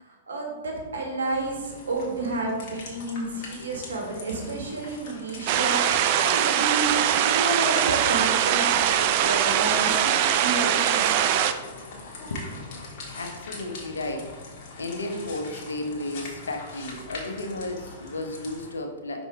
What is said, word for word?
Uh, that allies would have been serious trouble, especially in nations whose imperialistic ambitions were restrictions. Absolutely right. Indian ports, railways, factories, everything was, was used to apply,